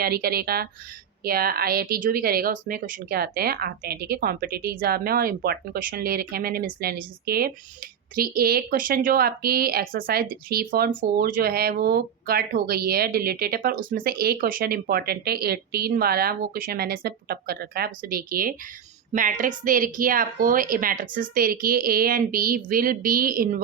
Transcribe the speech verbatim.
तैयारी करेगा या आईआईटी जो भी करेगा उसमें क्वेश्चन क्या आते हैं आते हैं ठीक है, कॉम्पिटिटिव एग्जाम में। और इंपॉर्टेंट क्वेश्चन ले रखे हैं मैंने मिसलेनियस के थ्री। एक क्वेश्चन जो आपकी एक्सरसाइज थ्री पॉइंट फोर जो है वो कट हो गई है, डिलीटेड है, पर उसमें से एक क्वेश्चन इंपॉर्टेंट है एटीन वाला, वो क्वेश्चन मैंने इसमें पुटअप कर रखा है, आप उसे देखिए। मैट्रिक्स दे रखी है आपको, मैट्रिक्सेस दे रखी है A and B will be in